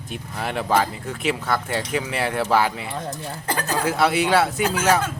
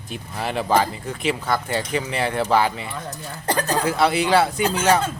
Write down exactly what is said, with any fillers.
จิบหายละบาทนี่คือเข้มคักแท้เข้มแน่แท้บาทนี่มันคือเอาอีกแล้วซิมอีกแล้ว